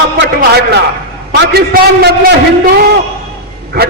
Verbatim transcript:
पट वाढला. पाकिस्तान मधला हिंदू